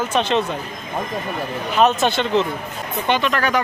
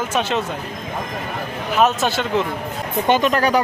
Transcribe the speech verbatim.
হাল চাষেও যায়, হাল চাষের গরু। তো কত টাকা দাম